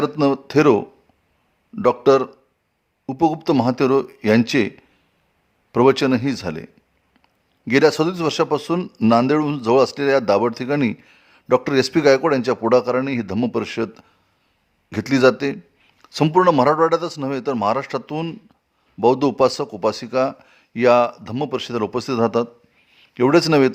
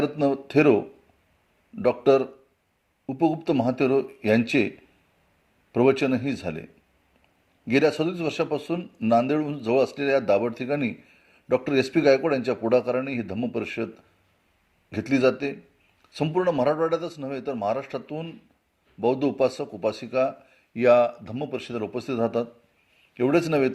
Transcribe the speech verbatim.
रत्न थेरो डॉक्टर उपगुप्त महातेरो यांचे प्रवचनही झाले. गेल्या सदतीस वर्षापासून नांदेडहून जवळ असलेल्या या दाभड ठिकाणी डॉक्टर एस पी गायकवाड यांच्या पुढाकाराने ही धम्म परिषद घेतली जाते. संपूर्ण मराठवाड्यातच नव्हे तर महाराष्ट्रातून बौद्ध उपासक उपासिका या धम्म परिषदेला उपस्थित राहतात. एवढेच नव्हे